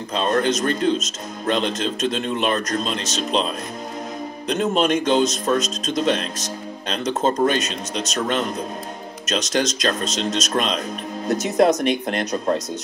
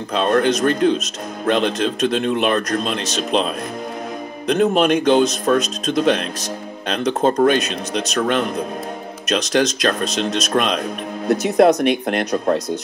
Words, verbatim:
power is reduced relative to the new larger money supply. The new money goes first to the banks and the corporations that surround them, just as Jefferson described. The two thousand eight financial crisis